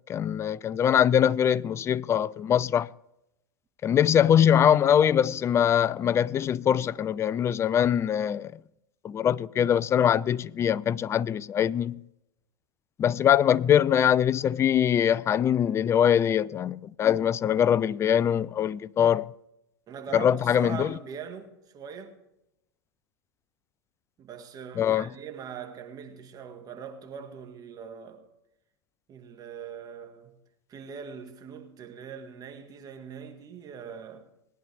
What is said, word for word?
كان كان زمان عندنا فرقة موسيقى في المسرح. كان نفسي أخش معاهم قوي، بس ما ما جاتليش الفرصة. كانوا بيعملوا زمان آه، اختبارات وكده، بس أنا ما عدتش فيها، ما كانش حد بيساعدني. بس بعد ما كبرنا يعني لسه في حنين للهواية ديت، يعني كنت عايز مثلا أجرب البيانو أو الجيتار. انا جربت جربت حاجة من الصراحه دول؟ البيانو شويه، بس اه. يعني ايه ما كملتش. او جربت برضو ال ال في اللي هي الفلوت اللي هي الناي دي، زي الناي دي، آه،